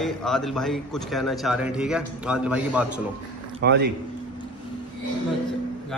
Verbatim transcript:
आदिल भाई कुछ कहना चाह रहे हैं, ठीक है, आदिल भाई की बात सुनो। हाँ जी।